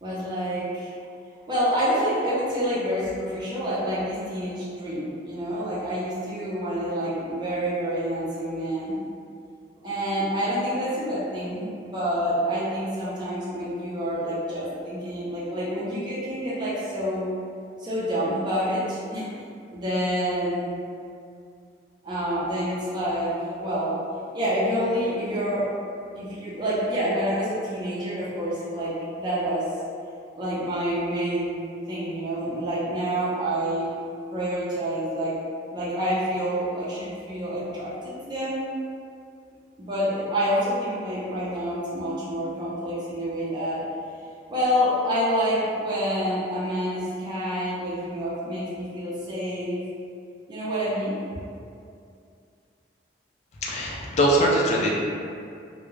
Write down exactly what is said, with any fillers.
was like, well, I was like, I would say like very superficial, like, like this teenage dream, you know, like I used to want like very, very handsome man. And I don't think that's a bad thing, but I think sometimes when you are like just thinking, like, like when you get, can get like so, so dumb about it, then, um, then it's like, well, yeah, if you only, if you're, if you, like, yeah, when I was a teenager, of course, like, that was like my main thing, you know, like now I prioritize, like, like I feel, like, should feel attracted to them, but I also think like right now it's much more complex in the way that, well, I like when a man is kind, when he mo- makes me feel safe. You know what I mean? Those are the tradi-